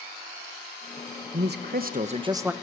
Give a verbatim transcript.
And these crystals are just like